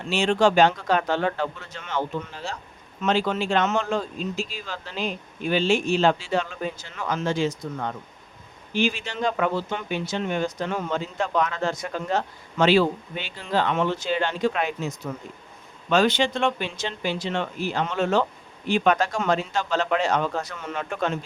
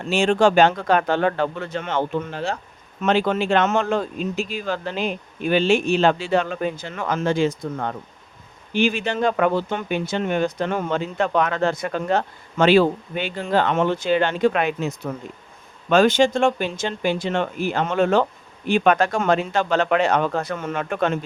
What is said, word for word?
నేరుగా బ్యాంకు ఖాతాలో డబ్బులు జమ అవుతుండగా మరికొన్ని గ్రామాల్లో ఇంటికి వద్దనే వెళ్ళి ఈ లబ్ధిదారుల పెన్షన్ను అందజేస్తున్నారు. ఈ విధంగా ప్రభుత్వం పెన్షన్ వ్యవస్థను మరింత పారదర్శకంగా మరియు వేగంగా అమలు చేయడానికి ప్రయత్నిస్తుంది. భవిష్యత్తులో పెన్షన్ పెంచిన ఈ అమలులో ఈ పథకం మరింత బలపడే అవకాశం ఉన్నట్టు కనిపిస్తుంది.